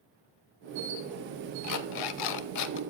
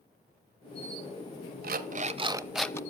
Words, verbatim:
(no speech)